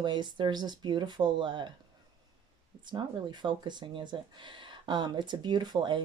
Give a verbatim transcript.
Anyways, there's this beautiful, uh, it's not really focusing, is it? Um, it's a beautiful